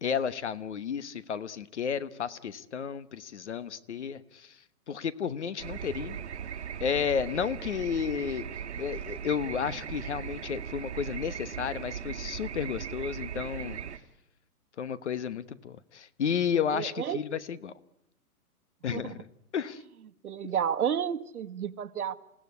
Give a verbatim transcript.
ela chamou isso e falou assim, quero, faço questão, precisamos ter, porque por mim a gente não teria. É, não que é, eu acho que realmente foi uma coisa necessária, mas foi super gostoso, então foi uma coisa muito boa. E eu acho que filho vai ser igual. Que legal. Antes de fazer a